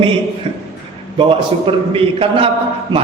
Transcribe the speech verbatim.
bawa Super B karena apa?